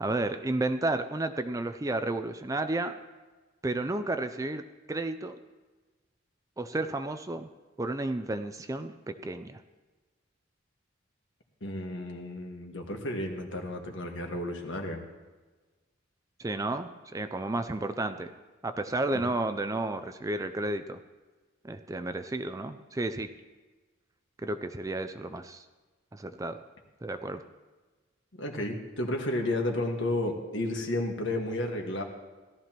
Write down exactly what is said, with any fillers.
A ver, inventar una tecnología revolucionaria, pero nunca recibir crédito, o ser famoso por una invención pequeña. Mm, yo preferiría inventar una tecnología revolucionaria. Sí, ¿no? Sí, como más importante. A pesar de Mm, no, de no recibir el crédito este, merecido, ¿no? Sí, sí. Creo que sería eso lo más acertado. Estoy de acuerdo. Ok, ¿tú preferirías de pronto ir siempre muy arreglado?